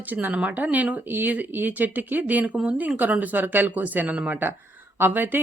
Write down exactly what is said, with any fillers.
వచ్చిందనమాట. నేను ఈ ఈ చెట్టుకి దీనికి ముందు ఇంకా రెండు సొరకాయలు కోసాను అనమాట. అవైతే